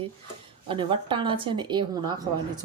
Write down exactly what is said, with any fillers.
અને વટાણા છે ને એ હું નાખવાની છું.